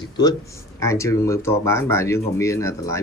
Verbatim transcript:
tuyết anh chưa mơ to bán bài dương hồng miên là lại